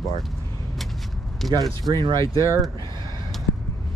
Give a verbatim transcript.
bar. You got a screen right there.